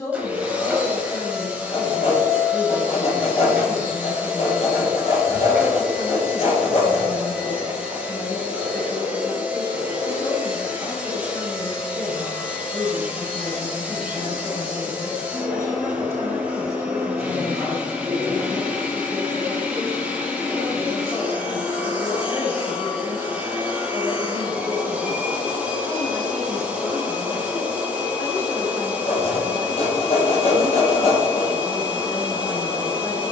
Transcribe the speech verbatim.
Solo perché possono ricordo io personalmente sono curiosa, ma come possono essere uniti? Magari qualcuno con l'altro? Perché ognuno ha soltanto lo schermo e i dispositivi per intrattenersi. Ma quando sono amici magari no, non hanno tutti queste caratteristiche, allora non so se dovresti differenziare o rendere tutto uguale. O magari condividere. Aiuta la tranquillità, ma rende tutto comunque più difficile quando si hanno tanti, sai?